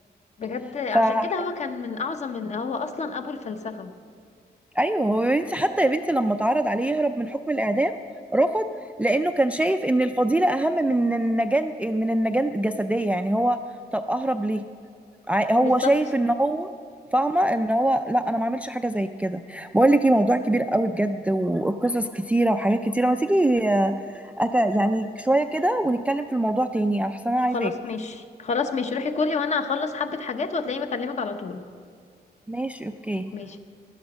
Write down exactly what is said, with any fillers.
بجد ف عشان كده هو كان من اعظم، ان هو اصلا ابو الفلسفه. ايوه، هو يا بنتي حتى يا بنتي لما اتعرض عليه يهرب من حكم الاعدام رفض، لانه كان شايف ان الفضيله اهم من النجاه من النجاه الجسديه. يعني هو طب اهرب ليه؟ ع- هو شايف بالظبط. ان هو فاهمه ان هو لا، انا ما اعملش حاجه زي كده. بقول لك ايه، موضوع كبير قوي بجد، وقصص كتيره وحاجات كتيره. ما تيجي آه، أك... يعني شويه كده ونتكلم في الموضوع تاني، احسن انا عايزه خلاص اكل. ماشي، خلاص ماشي، روحي كلي وانا اخلص حبه حاجات وهتلاقيني بكلمك على طول. ماشي اوكي. ماشي.